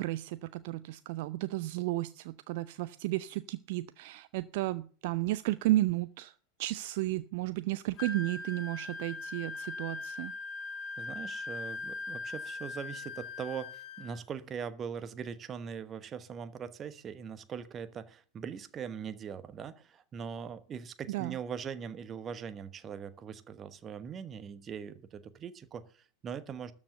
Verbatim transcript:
депрессия, про которую ты сказал, вот эта злость, вот когда в в тебе все кипит, это там несколько минут, часы, может быть, несколько дней ты не можешь отойти от ситуации. Знаешь, э, в вообще все зависит от того, насколько я был разгоряченный вообще в самом процессе и насколько это близкое мне дело, да. Но и с каким Да, неуважением или уважением человек высказал свое мнение, идею, вот эту критику. Но это может